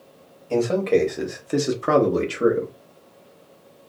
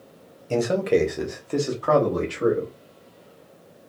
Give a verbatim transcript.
In some cases, this is probably true.